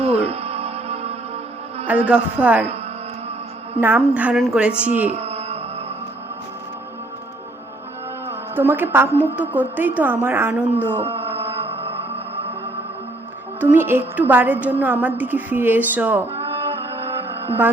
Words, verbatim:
আল গফফার নাম ধারণ করেছি। তোমাকে পাপমুক্ত করতেই তো আমার আনন্দ। তুমি একটু বারের জন্য আমার দিকে ফিরে এসো।